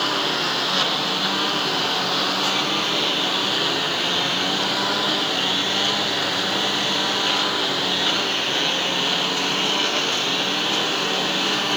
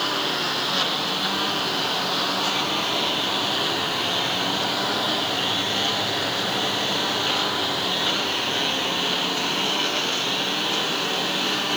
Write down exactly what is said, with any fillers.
(no speech)